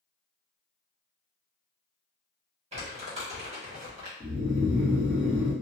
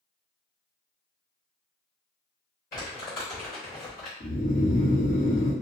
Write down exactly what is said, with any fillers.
(no speech)